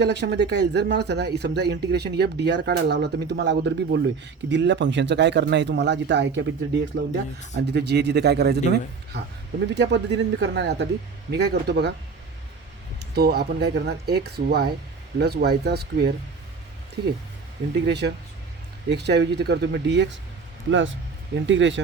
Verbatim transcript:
लक्षामध्ये काय जर मला सदा समजा इंटिग्रेशन एफ डी आर काढायला लावला तर मी तुम्हाला अगोदर बी बोललोय की दिलेल्या फंक्शनचं काय करणं आहे तुम्हाला जिथं आय कॅप तिथे डी एक्स लावून द्या आणि तिथे जे तिथे काय करायचं तुम्ही हां तर मी त्या पद्धतीने मी करणार आहे. आता बी मी काय करतो बघा तो आपण काय करणार एक्स वाय प्लस वायचा स्क्वेअर ठीक आहे इंटिग्रेशन एक्सच्या ऐवजी ते करतो मी डी एक्स प्लस इंटिग्रेशन